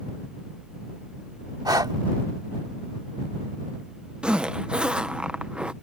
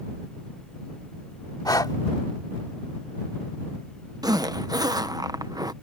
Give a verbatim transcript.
(no speech)